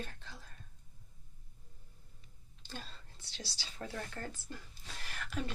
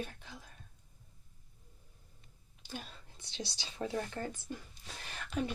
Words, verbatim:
favorite color? Yeah, it's just for the records. I'm just